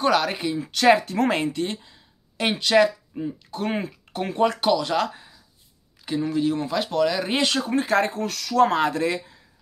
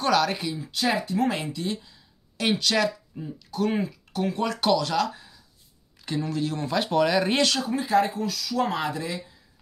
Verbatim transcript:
particolare che in certi momenti e in cer con, con qualcosa, che non vi dico, non fai spoiler, riesce a comunicare con sua madre